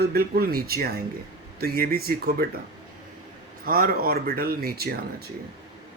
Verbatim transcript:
बिल्कुल नीचे आएंगे। तो ये भी सीखो बेटा, हर ऑर्बिटल नीचे आना चाहिए।